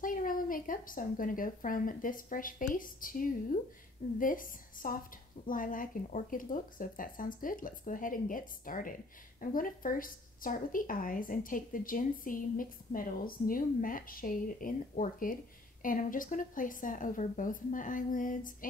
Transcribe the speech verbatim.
playing around with makeup, so I'm going to go from this fresh face to this soft lilac and orchid look. So if that sounds good, let's go ahead and get started. I'm going to first start with the eyes and take the Gen C Mixed Metals new matte shade in Orchid, and I'm just going to place that over both of my eyelids